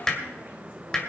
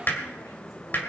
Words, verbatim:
(no speech)